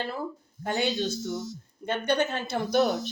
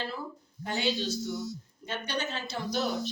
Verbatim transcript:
కలయి చూస్తూ గద్గద కంఠంతో